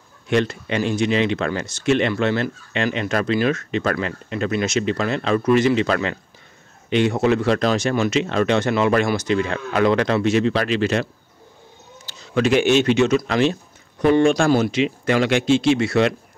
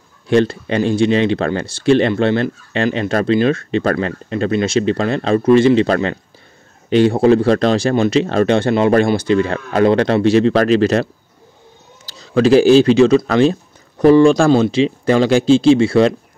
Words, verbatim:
health and engineering department skill employment and এণ্টাৰপ্ৰিনিয়ৰ department entrepreneurship department আৰু tourism department এই সকলো বিষয়ত তেওঁ হৈছে মন্ত্ৰী আৰু তেওঁ হৈছে নলবাৰী সমষ্টিৰ বিধায়ক আৰু লগতে তেওঁ বিজেপি পাৰ্টিৰ বিধায়ক গতিকে এই ভিডিঅ'টোত আমি ষোল্লটা মন্ত্ৰী তেওঁলোকে কি কি বিষয়ত